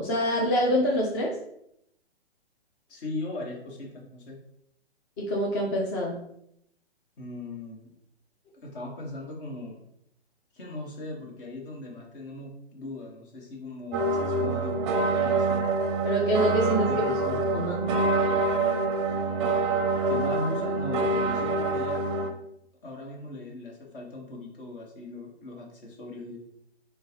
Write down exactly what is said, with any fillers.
O sea, darle algo entre los tres. Sí, o varias cositas, no sé. ¿Y cómo que han pensado? Mm, estamos pensando como, que no sé, porque ahí es donde más tenemos dudas, no sé si como accesorios o cosas así. Pero ¿qué es lo que sientes que usa tu mamá? ¿Qué más usa? No, que yo siento que ella ahora mismo le, le hace falta un poquito así lo- los accesorios.